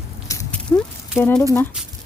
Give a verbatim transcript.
เดี๋ยวนะลูกนะ